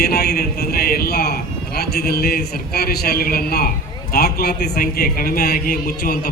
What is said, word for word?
ಏನಾಗಿದೆ ಅಂತಂದ್ರೆ ಎಲ್ಲ ರಾಜ್ಯದಲ್ಲಿ ಸರ್ಕಾರಿ ಶಾಲೆಗಳನ್ನ ದಾಖಲಾತಿ ಸಂಖ್ಯೆ ಕಡಿಮೆ ಆಗಿ ಮುಚ್ಚುವಂತ